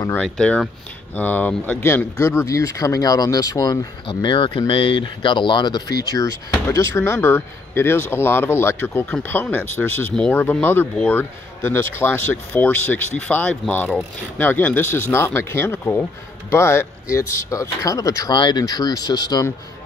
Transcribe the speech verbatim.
one right there. Um, again, good reviews coming out on this one. American made, got a lot of the features, but just remember, it is a lot of electrical components. This is more of a motherboard than this classic four sixty-five model. Now again, this is not mechanical, but it's, uh, it's kind of a tried and true system.